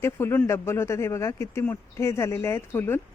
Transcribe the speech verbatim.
ते फुलून डब्बल होतात. हे बघा किती मोठे झालेले आहेत फुलून.